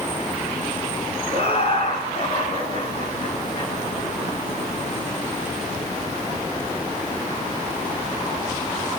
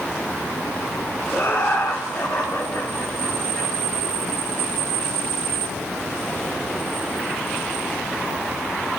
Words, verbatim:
(no speech)